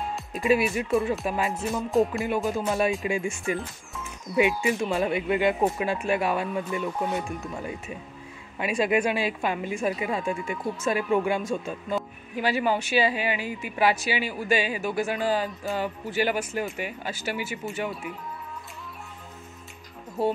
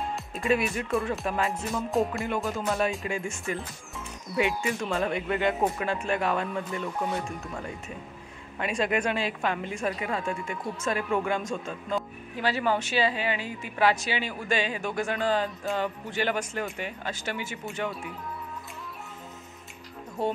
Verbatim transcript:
इकडे विजिट करू शकता. मॅक्झिमम कोकणी लोक तुम्हाला इकडे दिसतील, भेटतील तुम्हाला. वेगवेगळ्या कोकणातल्या गावांमधले लोक मिळतील तुम्हाला इथे. आणि सगळेजण एक फॅमिलीसारखे राहतात इथे. खूप सारे प्रोग्राम्स होतात न. ही माझी मावशी आहे आणि ती प्राची आणि उदय हे दोघं जण पूजेला बसले होते. अष्टमीची पूजा होती.